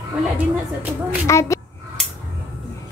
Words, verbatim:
Wala din na sa tubang.